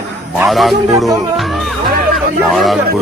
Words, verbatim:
মারাঙ্গুড়ো মারাঙ্গুড়ো